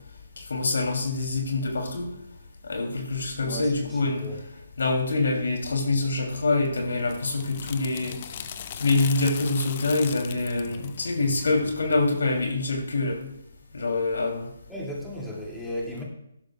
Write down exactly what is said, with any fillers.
qui commençait à lancer des épines de partout, euh, ou quelque chose comme ouais, ça, et du coup, euh, Naruto il avait transmis son chakra et t'avais l'impression que tous les, tous les ninjas de Soka, ils avaient. Euh, tu sais, c'est comme, c'est comme Naruto quand il avait une seule queue, là, genre euh, avant. Ouais, exactement, ils avaient. Et, et même